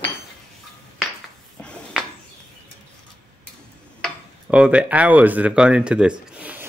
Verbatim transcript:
Oh, the hours that have gone into this.